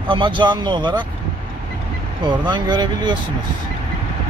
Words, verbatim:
Ama canlı olarak oradan görebiliyorsunuz.